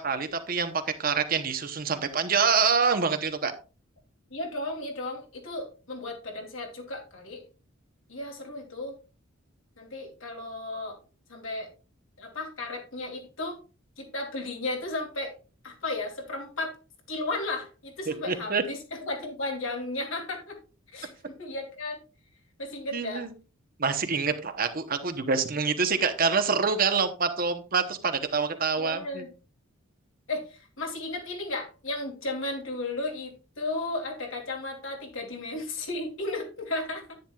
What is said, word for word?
Tali tapi yang pakai karet yang disusun sampai panjang banget itu, Kak. Iya dong, iya dong. Itu membuat badan sehat juga kali. Iya, seru itu. Nanti kalau sampai apa karetnya itu kita belinya itu sampai apa ya seperempat kiloan lah. Itu sampai habis saking panjangnya. Iya kan? Masih inget ya? Masih inget, Kak. Aku aku juga seneng itu sih, Kak, karena seru kan lompat-lompat terus pada ketawa-ketawa. Eh, masih inget ini nggak? Yang zaman dulu itu ada kacamata tiga dimensi. Ingat nggak?